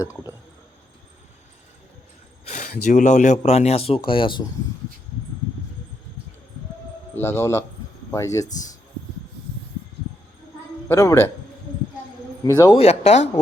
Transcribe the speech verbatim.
कुठं जीव लावल्यावर प्राणी असो काय असो लागावं लाग पाहिजेच. बरं बुड्या मी जाऊ एकटा.